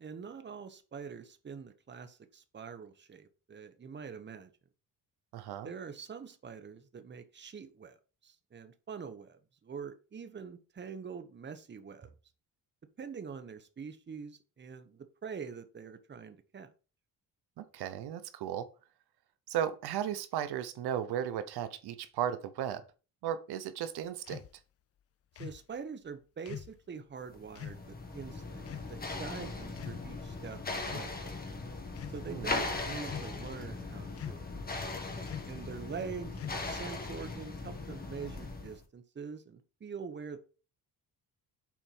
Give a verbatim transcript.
And not all spiders spin the classic spiral shape that you might imagine. Uh-huh. There are some spiders that make sheet webs and funnel webs, or even tangled, messy webs, depending on their species and the prey that they are trying to catch. Okay, that's cool. So, how do spiders know where to attach each part of the web? Or is it just instinct? You know, spiders are basically hardwired with instincts that guide them through each step of the process. So they don't need to learn how to do it. And their legs and sense organs help them measure distances and feel where